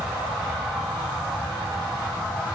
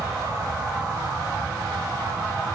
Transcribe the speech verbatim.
(no speech)